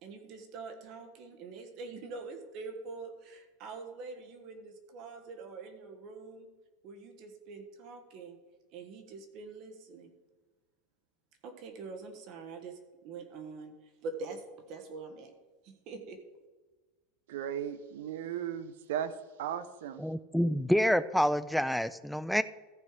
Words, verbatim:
and you just start talking, and next thing you know, it's three or four hours later, you in this closet or in your room where you just been talking and he just been listening. Okay, girls, I'm sorry, I just went on, but that's that's where I'm at. Great news. That's awesome. Dare apologize, no matter.